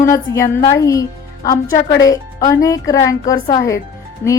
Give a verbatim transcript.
म्हणूनच यंदाही आमच्याकडे अनेक रँकर्स आहेत.